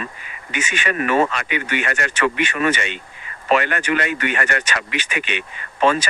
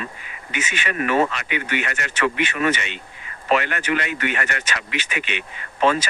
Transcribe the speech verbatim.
decision no আটের দুই হাজার চব্বিশ অনুযায়ী পয়লা জুলাই দুই হাজার ছাব্বিশ থেকে পঞ্চায়েত